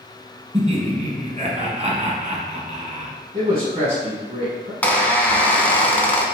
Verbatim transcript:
It was Kresge, great.